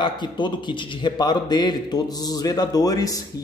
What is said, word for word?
aqui todo o kit de reparo dele, todos os vedadores